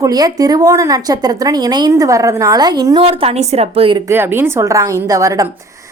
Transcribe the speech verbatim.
வரக்கூடிய திருவோண நட்சத்திரத்துடன் இணைந்து வர்றதுனால இன்னொரு தனி சிறப்பு இருக்குது அப்படின்னு சொல்கிறாங்க இந்த வருடம்.